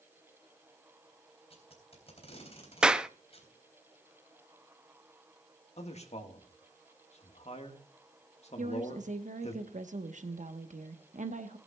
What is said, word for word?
Others follow, some higher, some Yours lower. is a very the... good resolution, Dolly dear, and I hope